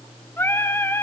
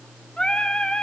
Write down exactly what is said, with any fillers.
(no speech)